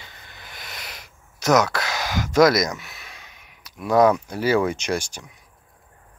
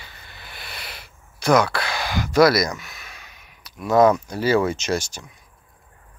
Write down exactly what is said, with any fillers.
Так, далее на левой части